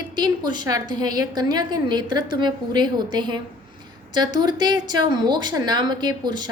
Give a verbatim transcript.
तीन पुरुषार्थ हैं यह कन्या के नेतृत्व में पूरे होते हैं। चतुर्थे च मोक्ष नाम के पुरुषार्थ